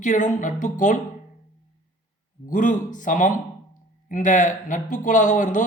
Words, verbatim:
சுக்கிரனும் நட்புக்கோள், குரு சமம். இந்த நட்புக்கோளாக இருந்தோ